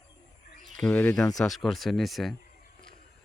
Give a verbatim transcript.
কেউ এরি ধান চাষ করছে নিচে।